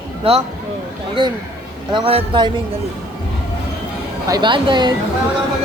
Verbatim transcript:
No? Okay. Alam ka na ito timing, dali. five hundred.